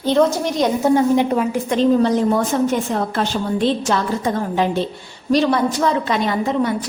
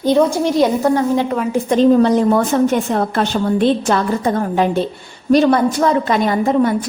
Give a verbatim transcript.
ఈరోజు మీరు ఎంత నమ్మినటువంటి స్త్రీ మిమ్మల్ని మోసం చేసే అవకాశం ఉంది. జాగ్రత్తగా ఉండండి. మీరు మంచివారు, కానీ అందరూ మంచి